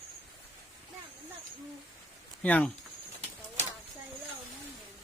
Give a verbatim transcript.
ยัง